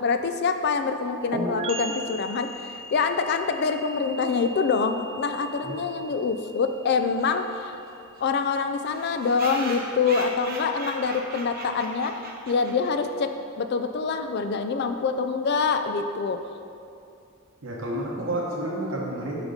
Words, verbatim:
Berarti siapa yang berkemungkinan melakukan kecurangan? Ya antek-antek dari pemerintahnya itu dong. Nah aturannya yang diusut emang orang-orang di sana dong gitu, atau enggak emang dari pendataannya ya dia harus cek betul-betul lah warga ini mampu atau enggak gitu. Ya kalau menurut gua sebenarnya bukan pemerintah